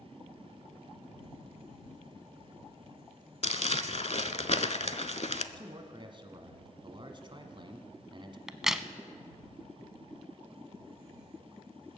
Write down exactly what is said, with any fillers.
Two more crafts arrived, a large triplane and